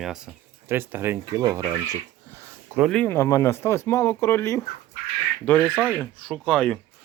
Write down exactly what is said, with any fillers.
М'ясо. триста гривень кілограмчик. Кролів, на мене осталось мало кролів. Дорізаю, шукаю